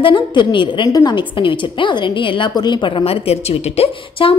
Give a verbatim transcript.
சந்தனம் திருநீர் ரெண்டும் நான் மிக்ஸ் பண்ணி வச்சிருப்பேன். அது ரெண்டையும் எல்லா பொருளையும் படுற மாதிரி தெரிச்சு விட்டுட்டு சாம